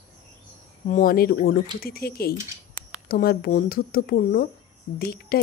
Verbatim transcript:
মনের অনুভূতি থেকেই তোমার বন্ধুত্বপূর্ণ দিকটা